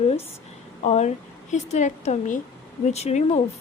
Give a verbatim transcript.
or hysterectomy, which remove